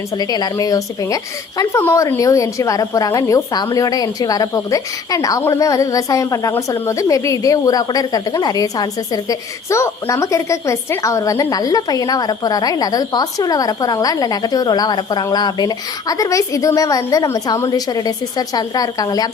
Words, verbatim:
சொல்லிட்டு எல்லாருமே யோசிப்பீங்க. கன்ஃபார்மாக ஒரு நியூ என்ட்ரி வர போகிறாங்க, நியூ ஃபேமிலியோட என்ட்ரி வரப்போகுது. அண்ட் அவங்களுமே வந்து விவசாயம் பண்ணுறாங்கன்னு சொல்லும்போது மேபி இதே ஊராக கூட இருக்கிறதுக்கு நிறைய சான்சஸ் இருக்குது. ஸோ நமக்கு இருக்க கொஸ்டின், அவர் வந்து நல்ல பையனாக வரப்போகிறாரா, இல்லை அதாவது பாசிட்டிவ்ல வரப்போகிறாங்களா, இல்லை நெகட்டிவ் ரோலாக வரப்போகிறாங்களா அப்படின்னு. அதர்வைஸ் இதுவுமே வந்து நம்ம சாமுண்டீஸ்வரியோட சிஸ்டர் சந்திரா இருக்காங்க இல்லையா,